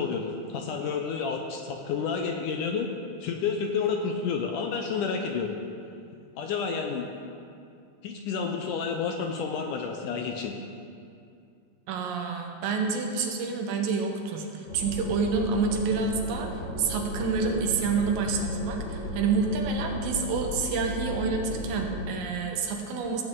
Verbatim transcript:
oluyordu. Hasarlı sapkınlığa gel geliyordu. Sürüklene sürüklene orada kurtuluyordu. Ama ben şunu merak ediyorum. Acaba yani hiçbir zaman bu olaya bulaşmadan bir son var mı acaba siyahi için? Aa, bence bir şey söyleyeyim mi? Bence yoktur. Çünkü oyunun amacı biraz da sapkınların isyanını başlatmak. Hani muhtemelen biz o siyahiyi oynatırken e, sapkın olması